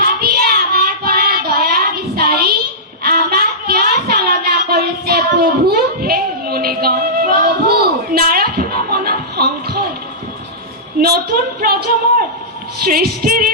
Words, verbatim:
নবীয়ে আমাৰ পৰা দয়া বিচাৰি আমাক কিয় চালনা কৰিছে প্ৰভু? হে মুনিগণ, প্ৰভু নাৰাখিব মনত সংশয়। নতুন প্ৰজন্মৰ সৃষ্টিৰ